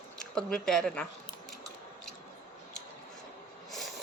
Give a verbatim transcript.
pag-prepare na.